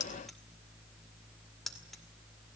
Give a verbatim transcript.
(no speech)